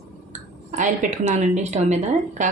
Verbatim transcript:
Oil పెట్టుకున్నానండి stove మీద.